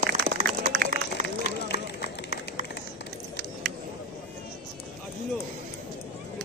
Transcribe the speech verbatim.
Adilo.